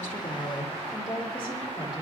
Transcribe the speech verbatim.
Mister Galloway, and delicacy